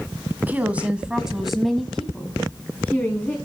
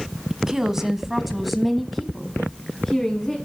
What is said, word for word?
kills and throttles many people. Hearing this,